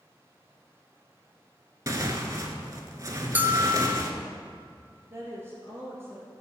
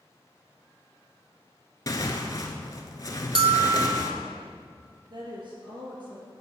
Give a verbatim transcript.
That is all except